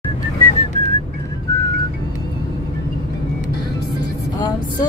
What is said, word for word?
I'm so